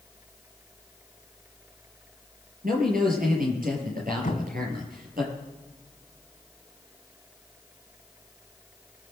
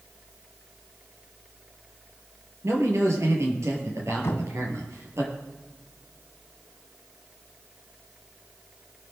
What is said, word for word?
Nobody knows anything definite about them, apparently, but